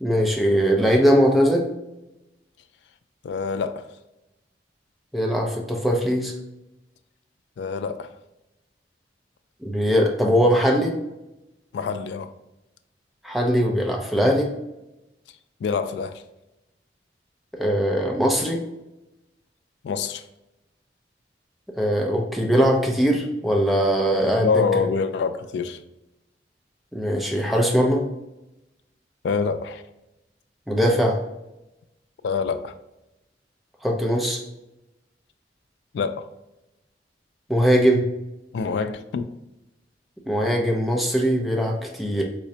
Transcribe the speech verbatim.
ماشي. اللعيب ده معتزل؟ آه لا. بيلعب في التوب فايف ليجز؟ آه لا. بي... طب هو محلي؟ محلي اه. محلي وبيلعب في الأهلي؟ بيلعب في الاهلي. آه مصري؟ مصري. آه أوكي. بيلعب كتير ولا قاعد اه دكة؟ بيلعب كتير. ماشي. حارس مرمى؟ آه لا. مدافع؟ آه لا. خط نص؟ لا. مهاجم؟ مهاجم. مهاجم مصري بيلعب كتير.